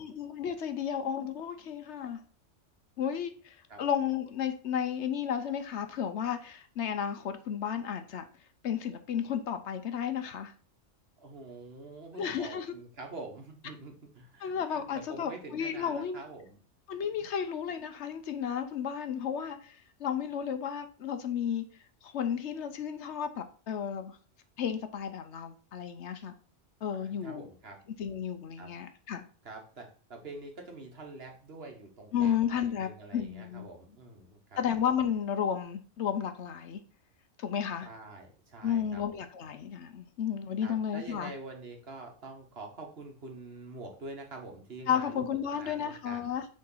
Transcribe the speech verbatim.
อืมๆเดียวใจเดียวอ๋อโอเคค่ะอุ๊ยครับลงในในไอ้นี่แล้วใช่ไหมคะเผื่อว่าในอนาคตคุณบ้านอาจจะเป็นศิลปินคนต่อไปก็ได้นะคะโอ้โฮขอบคุณครับผม อาจจะแบบ แต่อาจจะแบบคงไม่ถึงอุ๊ยขนาดนั้นเราไม่ครับผมมันไม่มีใครรู้เลยนะคะจริงๆนะคุณบ้านเพราะว่าเราไม่รู้เลยว่าเราจะมีคนที่เราชื่นชอบแบบเอ่อเพลงสไตล์แบบเราอะไรอย่างเงี้ยค่ะเอออาอยู่ครับผมครับจริงๆอยู่อะไรครับเงี้ยค่ะครับแต่แต่เพลงนี้ก็จะมีท่อนแรปด้วยอยู่ตรงอืมกลางหน่ท่อนแรปอยหนึ่งอะไรอือย่างเงี้ยครับผมมอืมคแสรับดงว่ามันรวมรวมหลากหลายถูกไหมคะใช่ใช่อืมรวมหลากครับผมหลายอย่างอืมโอ้ดีครับจังเลยค่ะ แล้วยังไงวันนี้ก็ต้องขอขอบคุณคุณหมวกด้วยนะครับผมที่ค่ะมาขอบคุณคุณบ้านร่วมสนทนาด้วยนะคะร่วมกัน